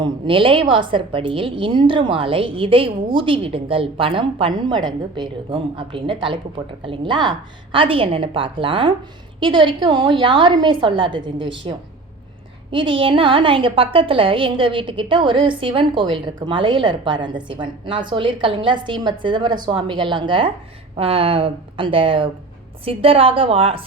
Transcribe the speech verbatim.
நிலைவாசற்படியில் இன்று மாலை இதை ஊதி விடுங்கள், பணம் பன்மடங்கு பெருகும் அப்படின்னு தலைப்பு போட்டிருக்க இல்லைங்களா? அது என்னென்னு பார்க்கலாம். இது வரைக்கும் யாருமே சொல்லாதது இந்த விஷயம். இது ஏன்னா நான் இங்கே பக்கத்தில் எங்கள் வீட்டுக்கிட்ட ஒரு சிவன் கோவில் இருக்குது, மலையில் இருப்பார் அந்த சிவன். நான் சொல்லியிருக்கேன் இல்லைங்களா, ஸ்ரீமத் சிதம்பர சுவாமிகள் அங்கே அந்த சித்தராக வா